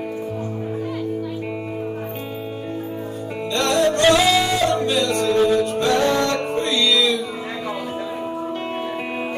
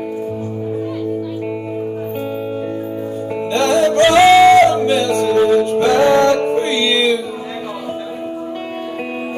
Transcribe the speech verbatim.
I brought a message back for you.